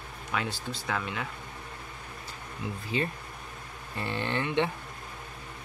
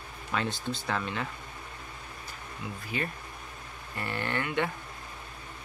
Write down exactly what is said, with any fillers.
minus two stamina. Move here and